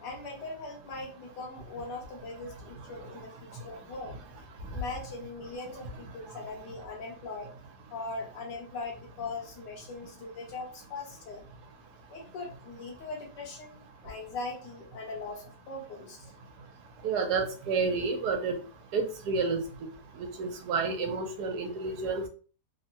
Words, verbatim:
And mental health might become one of the biggest issues in the future of work. Imagine millions of people suddenly unemployed or unemployed because machines do their jobs faster. It could lead to a depression, anxiety, and a loss of purpose. Yeah, that's scary, but it, it's realistic, which is why emotional intelligence